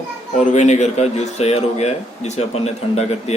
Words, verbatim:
और विनेगर का जूस तैयार हो गया है, जिसे अपन ने ठंडा कर दिया।